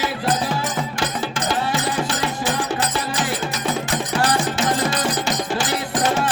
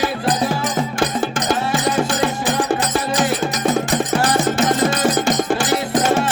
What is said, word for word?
(no speech)